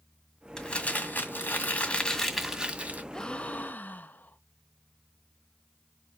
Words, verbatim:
(no speech)